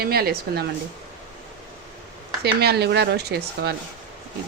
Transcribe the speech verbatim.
సేమియాలు వేసుకుందామండి. సేమియాలని కూడా రోస్ట్ చేసుకోవాలి.